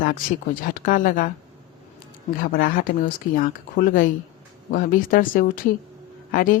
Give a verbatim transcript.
साक्षी को झटका लगा। घबराहट में उसकी आंख खुल गई। वह बिस्तर से उठी। अरे